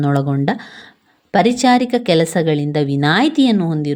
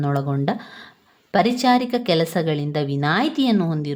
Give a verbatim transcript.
ನೊಳಗೊಂಡ ಪರಿಚಾರಿಕ ಕೆಲಸಗಳಿಂದ ವಿನಾಯಿತಿಯನ್ನು ಹೊಂದಿರುವ